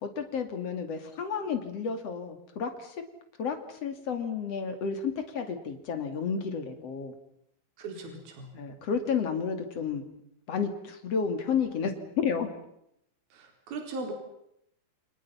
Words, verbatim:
어떨 때 보면은 왜 상황에 밀려서 불확실 불확실성을 을 선택해야 될 때 있잖아요, 용기를 내고. 그렇죠, 그쵸. 예. 그럴 때는 아무래도 좀 많이 두려운 편이기는 해요. 그렇죠. 뭐